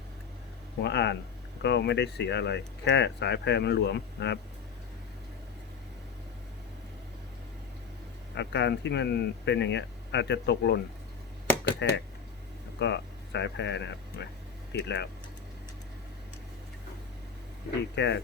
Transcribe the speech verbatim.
หัวอ่านก็ไม่ได้เสียอะไรแค่สายแพรมันหลวมนะครับอาการที่มันเป็นอย่างเงี้ยอาจจะตกหล่นกระแทกแล้วก็สายแพรนะครับติดแล้วที่แก้